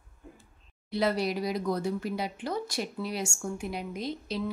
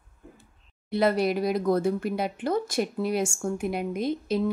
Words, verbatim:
ఇలా వేడి వేడి గోధుమ పిండి అట్లు చట్నీ వేసుకొని తినండి. ఎన్ని